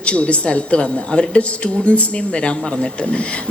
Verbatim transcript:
ഒരു സ്ഥലത്ത് വന്ന് അവരുടെ സ്റ്റുഡൻസിനെയും വരാൻ പറഞ്ഞിട്ട്